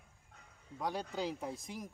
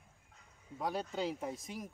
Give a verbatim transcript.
vale treinta y cinco.